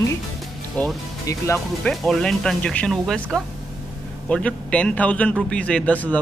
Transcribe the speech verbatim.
और एक लाख रुपए ऑनलाइन ट्रांजेक्शन होगा इसका। और जो टेन थाउजेंड रुपीज़ है, दस हज़ार